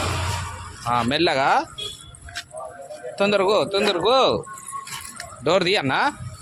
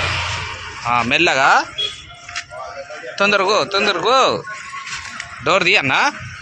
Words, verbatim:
మెల్లగా తొందరగా తొందరగా డోర్ తీ అన్నా.